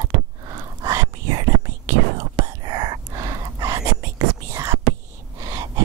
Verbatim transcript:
I'm here to make you feel better, and it makes me happy